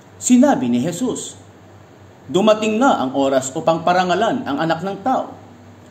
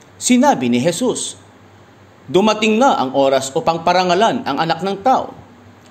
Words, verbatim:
Sinabi ni Jesus, "Dumating na ang oras upang parangalan ang anak ng tao.